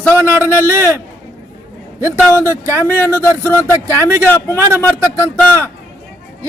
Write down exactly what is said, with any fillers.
ಬಸವನಾಡಿನಲ್ಲಿ ಇಂಥ ಒಂದು ಕ್ಯಾಮಿಯನ್ನು ಧರಿಸಿರುವಂತ ಕ್ಯಾಮಿಗೆ ಅಪಮಾನ ಮಾಡ್ತಕ್ಕಂಥ